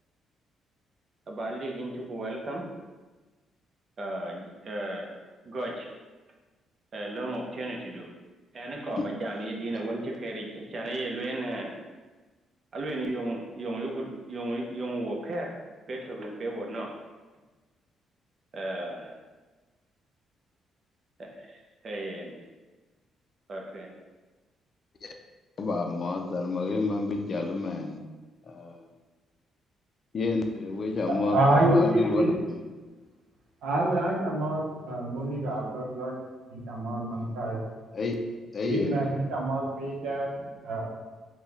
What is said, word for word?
Abali welcome. Uh, uh, Gotch. Uh, long opportunity do. And a call by Johnny in a winter carry. Chai Luen. Alwen young young young young worker. Better than they would not. Uh, hey. Okay. About Mother Malima Bijalman. Yes, which are more. I will be one. I like a more Monica, but it's a more. Eight, eight. It's a more bigger.